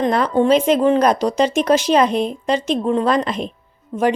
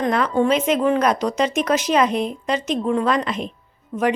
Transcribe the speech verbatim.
उमेचे गुण गातो तर ती कशी आहे तर ती गुणवान आहे.